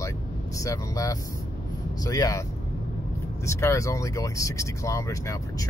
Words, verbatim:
like seven left. So yeah, this car is only going sixty kilometers now per trip.